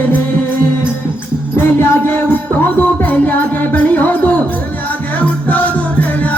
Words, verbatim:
ಬೆಲ್ಯಾಗೆ ಹುಟ್ಟೋದು ಬೆಲ್ಯಾಗೆ ಬೆಳೆಯೋದು